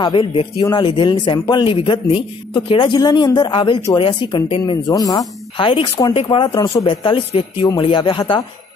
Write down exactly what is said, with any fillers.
આવેલ વ્યક્તિઓના લીધેલ સેમ્પલની વિગતની તો ખેડા જિલ્લાની અંદર આવેલ ચોર્યાસી કન્ટેનમેન્ટ ઝોનમાં હાઈ રિસ્ક કોન્ટેક્ટ વાળા ત્રણસો બેતાલીસ વ્યક્તિઓ મળી આવ્યા હતા।